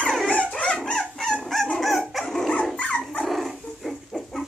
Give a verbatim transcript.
(no speech)